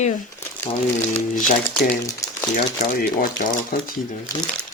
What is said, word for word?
Ôi, Jacques, il a carré, il a carré, quoi qu'il ait.